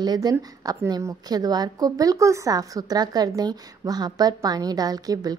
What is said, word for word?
अगले दिन अपने मुख्य द्वार को बिल्कुल साफ सुथरा कर दें, वहाँ पर पानी डाल के बिल्कुल